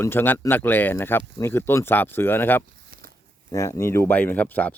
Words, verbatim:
ผลชะงัดนักแลนะครับนี่คือต้นสาบเสือนะครับเนี่ยนี่ดูใบมันครับสาบ